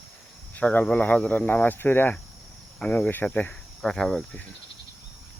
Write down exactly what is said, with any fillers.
সকালবেলা হজরের নামাজ পড়া আমি ওদের সাথে কথা বলতেছি।